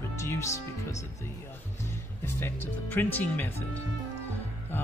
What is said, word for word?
reduce because of the uh, effect of the printing method.